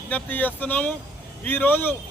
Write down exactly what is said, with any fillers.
విజ్ఞప్తి చేస్తున్నాము. ఈరోజు